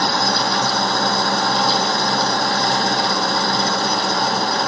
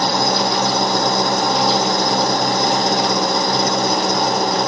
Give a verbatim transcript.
(no speech)